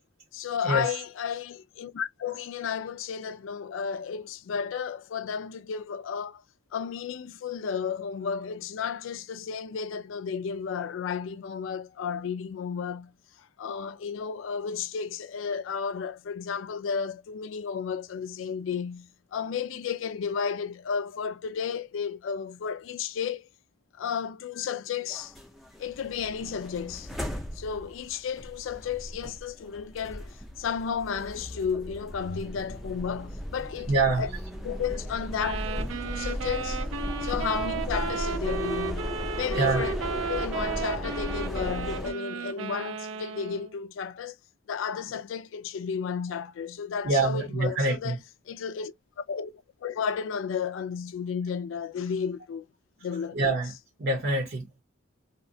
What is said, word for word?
So Yes. I, I, in my opinion, I would say that no, uh, it's better for them to give a, a meaningful uh, homework. It's not just the same way that no, they give uh, writing homework or reading homework. Uh, you know, uh, which takes, uh, or for example, there are too many homeworks on the same day. Uh, maybe they can divide it uh, for today. They uh, for each day, uh, two subjects. It could be any subjects, so each day two subjects. Yes, the student can somehow manage to you know complete that homework, but it Yeah. again depends on that two subjects. So how many chapters that they're doing? Maybe for Yeah. example, in one chapter they give uh, two, I mean in one subject they give two chapters. The other subject it should be one chapter. So that's Yeah. how it works. So that Definitely. it'll it a burden on the on the student, and uh, they'll be able to develop Yeah. things. Definitely.